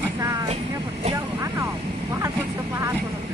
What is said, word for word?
Sa niya po, ano, mahal po sa pahal ko.